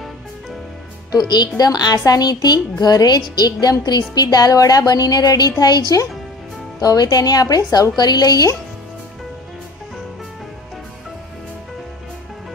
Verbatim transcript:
તો એકદમ આસાનીથી ઘરે જ એકદમ ક્રિસ્પી દાલવડા બનીને રેડી થાય છે। તો હવે તેને આપણે સર્વ કરી લઈએ।